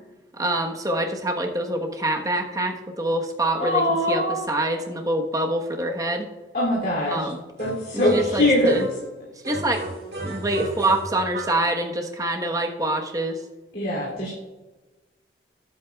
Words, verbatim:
Um, so I just have like those little cat backpacks with the little spot where they can see out the sides and the little bubble for their head. Oh my gosh, um, that's so just cute. Likes to, she just like lay flops on her side and just kind of like watches. Yeah.